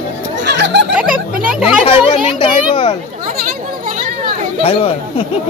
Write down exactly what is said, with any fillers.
Neng hai bol, neng hai bol. Hai bol.